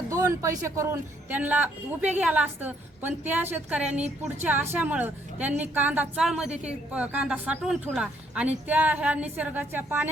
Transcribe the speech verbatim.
दोन पैसे करून त्यांना उभे घ्यायला असतं, पण त्या शेतकऱ्यांनी पुढच्या आशामुळं त्यांनी कांदा चाळमध्ये ते कांदा साठवून ठेवला आणि त्या ह्या निसर्गाच्या पाण्या